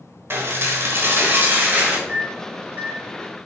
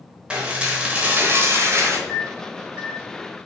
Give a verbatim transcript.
(no speech)